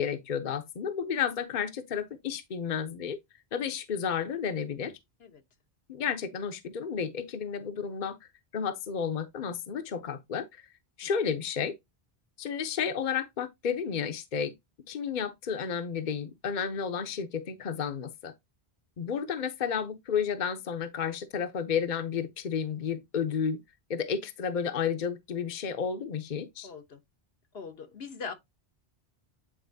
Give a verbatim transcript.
gerekiyordu aslında. Bu biraz da karşı tarafın işbilmezliği ya da işgüzarlığı denebilir. Evet. Gerçekten hoş bir durum değil. Ekibin de bu durumdan rahatsız olmaktan aslında çok haklı. Şöyle bir şey, şimdi şey olarak bak dedin ya işte kimin yaptığı önemli değil. Önemli olan şirketin kazanması. Burada mesela bu projeden sonra karşı tarafa verilen bir prim, bir ödül ya da ekstra böyle ayrıcalık gibi bir şey oldu mu hiç? Oldu. Oldu. Biz de